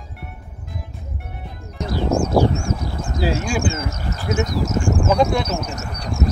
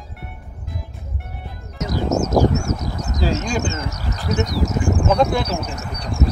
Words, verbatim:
ねえ、ゆうやくん、分かってないと思ってるんですよ、こっちは。